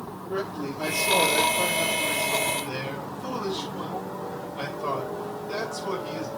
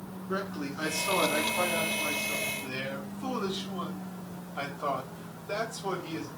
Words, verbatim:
Ripley, I saw it. I tried out myself there. Foolish fool. I thought, that's what he is